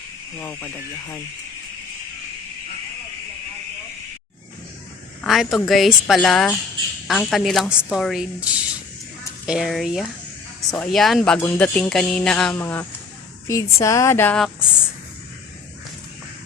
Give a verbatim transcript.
Wow, kadaghan. Ah, ito guys pala ang kanilang storage area. So, ayan, bagong dating kanina mga feed sa ducks.